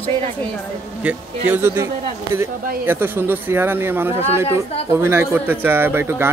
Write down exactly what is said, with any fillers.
কেউ যদি এত সুন্দর চেহারা নিয়ে মানুষ আসলে একটু অভিনয় করতে চায় বা একটু গান